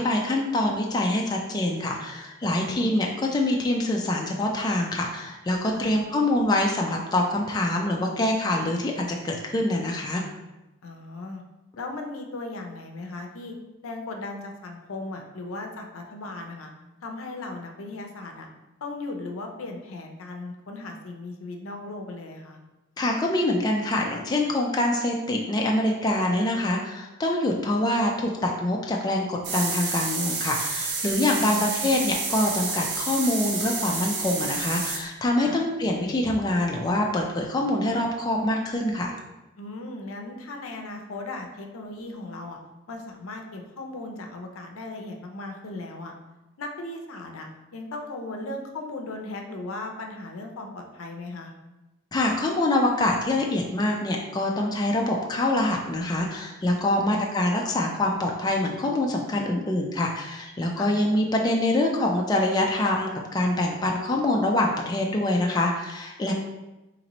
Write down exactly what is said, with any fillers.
บายขั้นตอนวิจัยให้ชัดเจนค่ะหลายทีมเนี่ยก็จะมีทีมสื่อสารเฉพาะทางค่ะแล้วก็เตรียมข้อมูลไว้สำหรับตอบคำถามหรือว่าแก้ข่าวลือที่อาจจะเกิดขึ้นน่ะนะคะ อ๋อแล้วมันมีตัวอย่างไหนไหมคะที่แรงกดดันจากสังคมอะหรือว่าจากรัฐบาลน่ะค่ะทำให้เหล่านักวิทยาศาสตร์อะต้องหยุดหรือว่าเปลี่ยนแผนการค้นหาสิ่งมีชีวิตนอกโลกไปเลยอะคะค่ะก็มีเหมือนกันค่ะอย่างเช่นโครงการเซติกในอเมริกาเนี่ยนะคะต้องหยุดเพราะว่าถูกตัดงบจากแรงกดดันทางการเมืองค่ะหรืออย่างบางประเทศเนี่ยก็จำกัดข้อมูลเพื่อความมั่นคงอะนะคะทำให้ต้องเปลี่ยนวิธีทำงานหรือว่าเปิดเผยข้อมูลให้รอบคอบมากขึ้นค่ะ อืมงั้นถ้าในอนาคตอะเทคโนโลยีของเราอะมันสามารถเก็บข้อมูลจากอวกาศได้ละเอียดมากๆขึ้นแล้วอะนักวิทยาศาสตร์อะยังต้องกังวลเรื่องข้อมูลโดน แฮ็ก หรือว่าปัญหาเรื่องความปลอดภัยไหมคะค่ะข้อมูลอวกาศที่ละเอียดมากเนี่ยก็ต้องใช้ระบบเข้ารหัสนะคะแล้วก็มาตรการรักษาความปลอดภัยเหมือนข้อมูลสำคัญอื่นๆค่ะแล้วก็ยังมีประเด็นในเรื่องของจริยธรรมกับการแบ่งปันข้อมูลระหว่างประเทศด้วยนะคะ